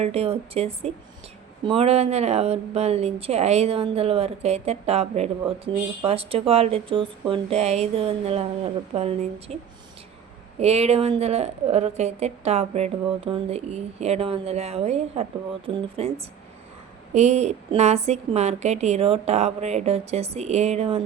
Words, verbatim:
Quality వచ్చేసి మూడు వందల యాభై రూపాయల నుంచి ఐదు వందల వరకు అయితే టాప్ రేట్ పోతుంది. ఇంకా ఫస్ట్ క్వాలిటీ చూసుకుంటే ఐదు వందల రూపాయల నుంచి ఏడు వందల వరకు అయితే టాప్ రేట్ పోతుంది. ఈ ఏడు వందల యాభై అటు పోతుంది ఫ్రెండ్స్. ఈ నాసిక్ మార్కెట్ ఈరోజు టాప్ రేట్ వచ్చేసి ఏడు వందల